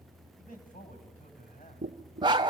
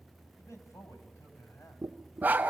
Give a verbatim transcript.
Get forward.